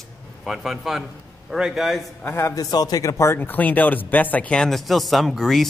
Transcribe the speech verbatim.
Fun, fun, fun. All right, guys, I have this all taken apart and cleaned out as best I can. There's still some grease